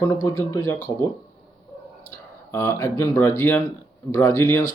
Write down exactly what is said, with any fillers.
এখনো পর্যন্ত যা খবর একজন ব্রাজিলিয়ান ব্রাজিলিয়ান